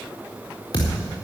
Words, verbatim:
(no speech)